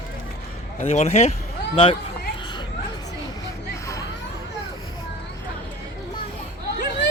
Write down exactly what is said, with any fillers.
Anyone here? Nope.